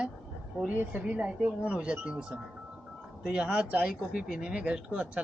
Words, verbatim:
और ये सभी लाइटें ऑन हो जाती हैं उस समय। तो यहाँ चाय कॉफ़ी पीने में गेस्ट को अच्छा